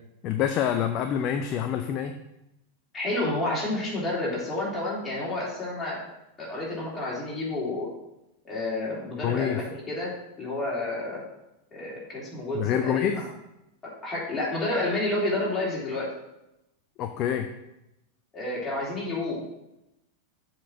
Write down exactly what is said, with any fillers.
الباشا لما قبل ما يمشي عمل فينا ايه؟ حلو، هو عشان مفيش مدرب، بس هو انت وانت يعني هو اساسا انا قريت ان هم كانوا عايزين يجيبوا آه، مدرب جوميز. الماني كده، اللي هو آه، كان اسمه ده جوتز غير تقريبا. جوميز. حاجة لا، مدرب الماني اللي هو بيدرب لايبزيج دلوقتي. اوكي. آه، كانوا عايزين يجيبوه.